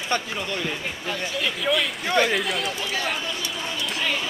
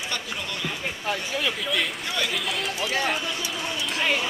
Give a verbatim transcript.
さっきの通りで。はい、勢いでいいよ。